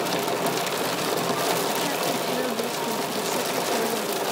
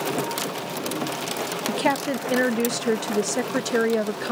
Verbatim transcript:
The captain introduced her to the Secretary of the